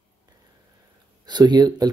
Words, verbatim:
So here I'll